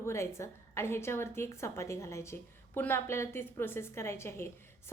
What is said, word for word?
उभं राहायचं आणि ह्याच्यावरती एक चपाती घालायची. पुन्हा आपल्याला तीच प्रोसेस करायची आहे.